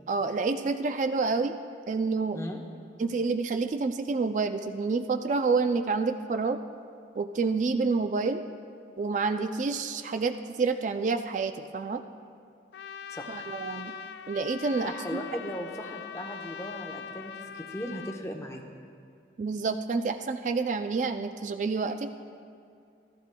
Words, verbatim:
اه لقيت فكرة حلوة قوي، انه مم. انت اللي بيخليكي تمسكي الموبايل وتدمنيه فترة هو انك عندك فراغ وبتمليه بالموبايل، وما عندكيش حاجات كتيرة بتعمليها في حياتك، فاهمة؟ صح. لقيت ان احسن. فالواحد لو صح قعد يدور على اكتيفيتيز كتير هتفرق معاه. بالظبط، فانت احسن حاجة تعمليها انك تشغلي وقتك